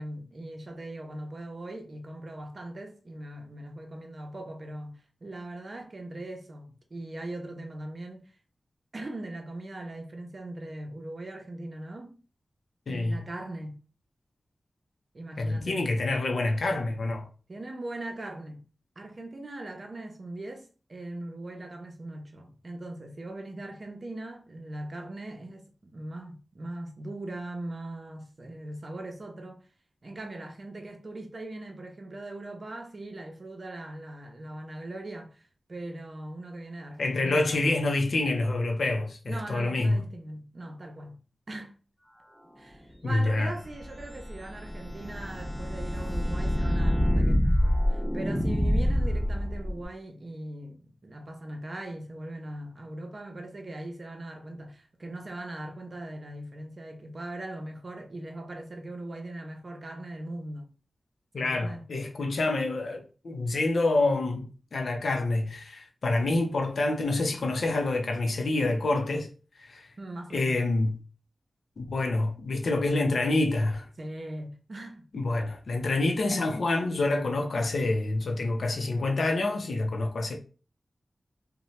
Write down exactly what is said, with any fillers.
Y ya te digo, cuando puedo voy y compro bastantes y me, me las voy comiendo de a poco, pero la verdad es que entre eso y hay otro tema también de la comida, la diferencia entre Uruguay y Argentina, ¿no? La Sí. carne, Pero imagínate. tienen que tener re buena carne, ¿o no? Tienen buena carne. Argentina la carne es un diez, en Uruguay la carne es un ocho. Entonces, si vos venís de Argentina, la carne es más, más dura, más, eh, el sabor es otro. En cambio, la gente que es turista y viene, por ejemplo, de Europa, sí, la disfruta, la, la, la vanagloria, pero uno que viene de Entre el Argentina, ocho y diez no distinguen los europeos, es no, todo no, lo no mismo. distinguen. No, tal cual. Bueno, en realidad Ya. sí, yo creo que si van a Argentina después de ir a Uruguay se van a dar cuenta que es mejor. Pero si vienen directamente a Uruguay y la pasan acá y se vuelven a, a Europa, me parece que ahí se van a dar cuenta, que no se van a dar cuenta de la diferencia de que puede haber algo mejor y les va a parecer que Uruguay tiene la mejor carne del mundo. ¿Se entiende? Claro, escúchame, eh, yendo a la carne, para mí es importante, no sé si conoces algo de carnicería, de cortes. Mm, más o menos. eh, bueno, ¿viste lo que es la entrañita? Sí. Bueno, la entrañita en San Juan, yo la conozco hace, yo tengo casi cincuenta años y la conozco hace